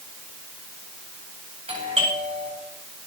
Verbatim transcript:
(no speech)